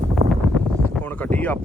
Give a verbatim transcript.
ਹੁਣ ਕੱਢੀ ਆ